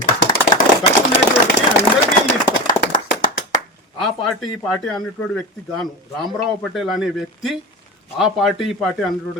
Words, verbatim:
తక్కువ అందరికీ ఇస్తాం. ఆ పార్టీ ఈ పార్టీ అన్నటువంటి వ్యక్తి గాను రామారావు పటేల్ అనే వ్యక్తి ఆ పార్టీ ఈ పార్టీ అన్నటువంటి